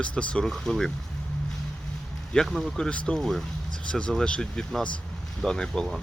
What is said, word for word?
триста сорок хвилин. Як ми використовуємо? Це все залежить від нас, даний баланс.